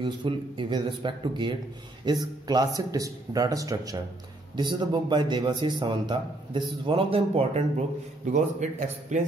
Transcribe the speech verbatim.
useful with respect to GATE is Classic Data Structure. This is the book by Debashish Samanta. This is one of the important books because it explains